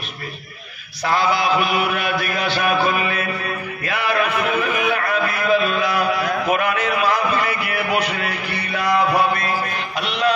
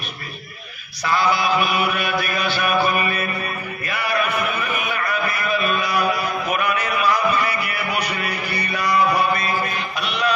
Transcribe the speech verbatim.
বসবে। সাহাবা হুজুররা জিজ্ঞাসা করলেন, ইয়া রাসূলুল্লাহ হাবিবাল্লাহ, কোরআনের মাহফিলে গিয়ে বসলে কি লাভ হবে? আল্লাহ